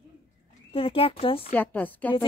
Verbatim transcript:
The cactus. Cactus. Cactus.